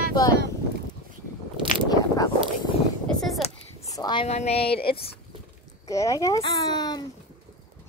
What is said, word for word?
but yeah, probably. This is a slime I made. It's good, I guess. Um,